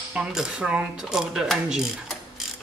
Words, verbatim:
on the front of the engine.